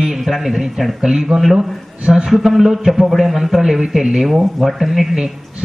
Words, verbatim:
యంత్రాన్ని ధరించాడు. కలియుగంలో సంస్కృతంలో చెప్పబడే మంత్రాలు ఏవైతే లేవో వాటన్నిటిని